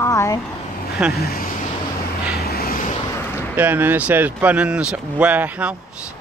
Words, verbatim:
Hi. Yeah, and then it says Bunnings Warehouse.